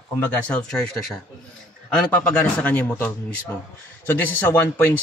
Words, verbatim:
Kumbaga self-charge na siya. Ang nagpapagana sa kanya yung motor mismo. So this is a one point